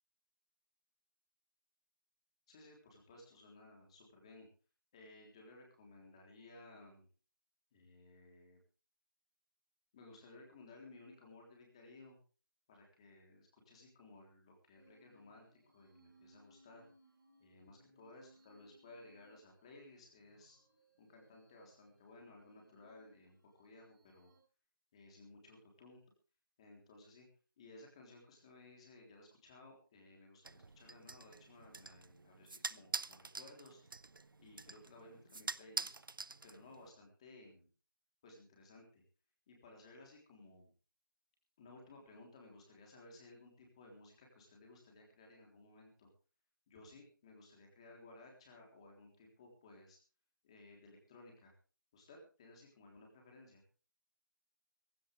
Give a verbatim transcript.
Sí, sí, por supuesto, suena súper bien. Eh, yo le recomendaría, eh, me gustaría recomendarle Mi Único Amor de Vic Darío para que escuche así como lo que es reggae romántico y le empiece a gustar. Eh, más que todo esto, tal vez pueda agregarlas a playlist. Es un cantante bastante bueno, algo natural y un poco viejo, pero eh, sin mucho autotune. Entonces sí, y esa canción que usted me dice, ya la he escuchado, eh, me gustaría escucharla de nuevo, de hecho me, me abrió así como, como recuerdos y creo que la voy a meter en mi playlist, pero no, bastante pues interesante. Y para hacerla así como una última pregunta, me gustaría saber si hay algún tipo de música que a usted le gustaría crear en algún momento. Yo sí, me gustaría crear guaracha o algún tipo pues eh, de electrónica. ¿Usted tiene así como alguna preferencia?